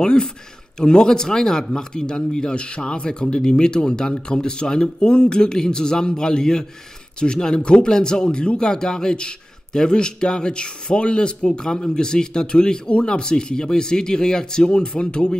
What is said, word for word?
Wolf. Und Moritz Reinhardt macht ihn dann wieder scharf, er kommt in die Mitte und dann kommt es zu einem unglücklichen Zusammenprall hier zwischen einem Koblenzer und Luka Garic. Der erwischt Garic volles Programm im Gesicht, natürlich unabsichtlich, aber ihr seht die Reaktion von Tobi